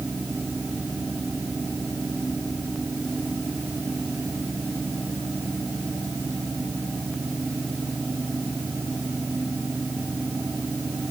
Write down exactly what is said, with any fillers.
(no speech)